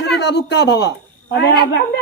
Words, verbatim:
बाबू का भावा